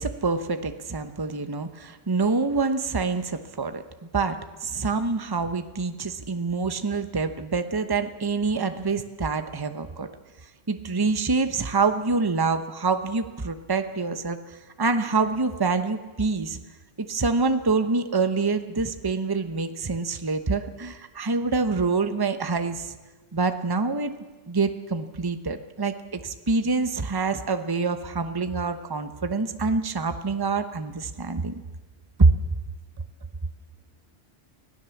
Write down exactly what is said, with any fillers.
It's a perfect example, you know. No one signs up for it, but somehow it teaches emotional depth better than any advice that ever could. It reshapes how you love, how you protect yourself, and how you value peace. If someone told me earlier this pain will make sense later, I would have rolled my eyes. But now it get completed. Like experience has a way of humbling our confidence and sharpening our understanding.